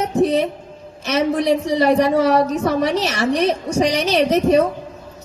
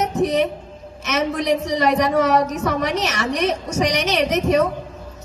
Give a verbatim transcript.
थिए एम्बुलेन्सले लैजानु अघिसम्म नि हामीले उसैलाई नै हेर्दै थियौँ।